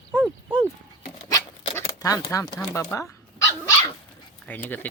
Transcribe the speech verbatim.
थांब थांब थांब बाबा काही नाही करते